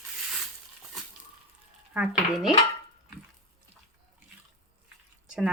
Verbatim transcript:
ಹಾಕಿದ್ದೀನಿ.